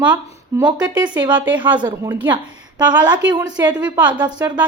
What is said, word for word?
ਮੌਕੇ ਤੇ ਸੇਵਾ ਤੇ ਹਾਜ਼ਰ ਹੋਣਗੀਆਂ। ਤਾਂ ਹਾਲਾਂਕਿ ਹੁਣ ਸਿਹਤ ਵਿਭਾਗ ਅਫਸਰ ਦਾ